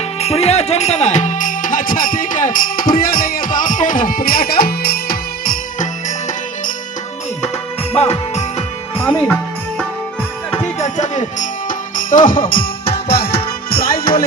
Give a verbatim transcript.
प्रिया जमतना है। अच्छा ठीक है, प्रिया नहीं है तो आप कौन है? प्रिया का माँ मामी। ठीक है चलिए, तो प्राइज